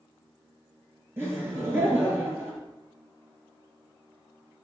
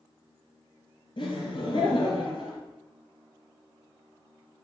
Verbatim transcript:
(no speech)